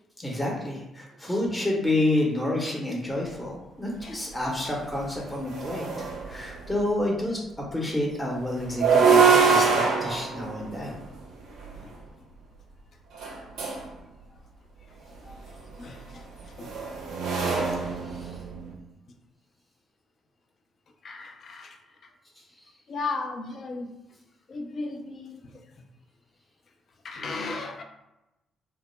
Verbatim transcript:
Exactly. Food should be nourishing and joyful, not just abstract concept on a plate. Though I do appreciate a well-executed artistic dish now and then. Yeah, well, it will be